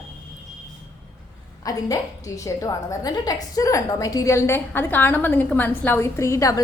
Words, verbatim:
അതിൻ്റെ ടീഷർട്ടുമാണ് വരുന്നത്. എൻ്റെ ടെക്സ്ചർ കണ്ടോ മെറ്റീരിയലിൻ്റെ, അത് കാണുമ്പോൾ നിങ്ങൾക്ക് മനസ്സിലാവും ഈ ത്രീ ഡബിൾ